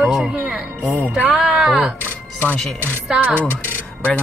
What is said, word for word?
Put oh. your hands. Oh. Stop. Oh. Song shit. Stop. Ooh.